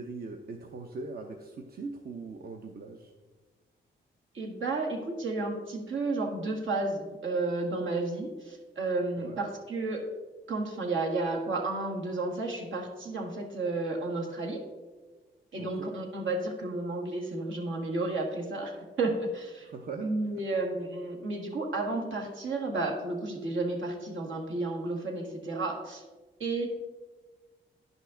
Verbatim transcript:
Série euh, étrangère avec sous-titres ou en doublage? Et bah, écoute, il y a eu un petit peu genre deux phases, heu, dans ma vie, hem, Ouais. parce que quand enfin, il y a il y a quoi, un ou deux ans de ça, je suis partie en fait, heu, en Australie et donc OK. on on va dire que mon anglais s'est largement amélioré après ça. Ouais. Mais, hem, mais du coup, avant de partir, bah, pour le coup, j'étais jamais partie dans un pays anglophone et cetera et